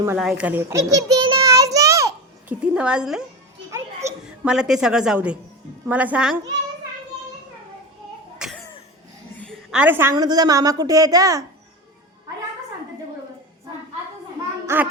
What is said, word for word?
मला ऐकायला येत नाही. किती न वाजले? मला ते सगळं जाऊ दे. मला सांग. अरे सांग ना, तुझा मामा कुठे आहे? तर